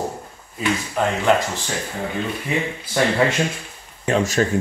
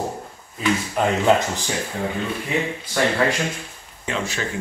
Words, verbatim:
is a lateral set. Now if you look here, same patient, I'm checking